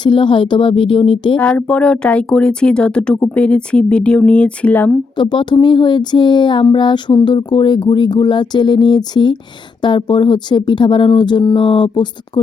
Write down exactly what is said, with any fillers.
ছিল হয়তোবা ভিডিও নিতে, তারপরেও ট্রাই করেছি, যতটুকু পেরেছি ভিডিও নিয়েছিলাম। তো প্রথমেই হয়েছে আমরা সুন্দর করে ঘুড়িগুলা চেলে নিয়েছি, তারপর হচ্ছে পিঠা বানানোর জন্য প্রস্তুত